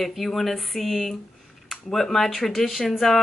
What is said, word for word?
If you want to see what my traditions are,